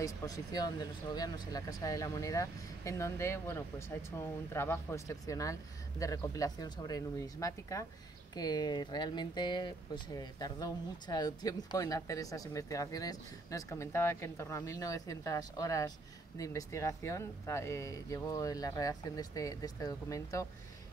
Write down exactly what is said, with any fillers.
disposición de los segovianos en la Casa de la Moneda, en donde bueno, pues ha hecho un trabajo excepcional de recopilación sobre numismática, que realmente pues, eh, tardó mucho tiempo en hacer esas investigaciones. Nos comentaba que en torno a mil novecientas horas de investigación eh, llevó en la redacción de este, de este documento.